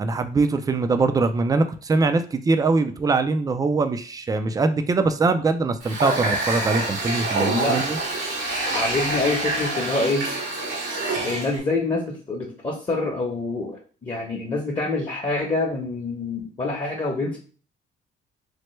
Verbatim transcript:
انا حبيته الفيلم ده برضو، رغم ان انا كنت سامع ناس كتير قوي بتقول عليه ان هو مش مش قد كده، بس انا بجد انا استمتعت وانا بتفرج عليه، كان فيلم في اللذيذ لا منه. عاجبني أوي فكرة اللي هو إيه، الناس زي الناس بتت- بتتأثر، أو يعني الناس بتعمل حاجة من ولا حاجة وبيمسك